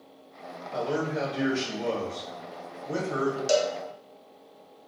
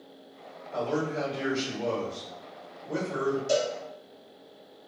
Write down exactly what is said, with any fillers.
I learned how dear she was. With her,